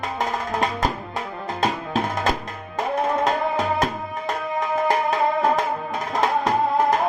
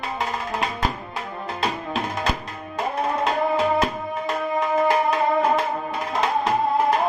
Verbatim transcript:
(no speech)